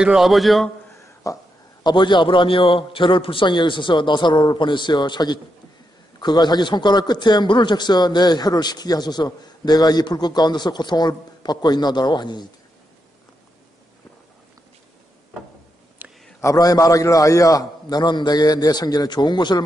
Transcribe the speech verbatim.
이를 아버지여, 아, 아버지 아브라함이여 저를 불쌍히 여기소서 나사로를 보내시어 자기 그가 자기 손가락 끝에 물을 적셔 내 혀를 식히게 하소서 내가 이 불꽃 가운데서 고통을 받고 있나다라고 하니 아브라함이 말하기를 아이야 너는 내게 내 성전에 좋은 곳을